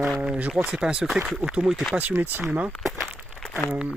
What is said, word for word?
Euh, je crois que c'est pas un secret que Otomo était passionné de cinéma. Euh,